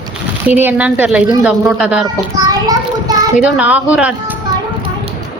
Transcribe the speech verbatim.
இது என்னன்னு தெரியல. இதுவும் தம் புரோட்டா தான் இருக்கும். இதுவும் நாகூர்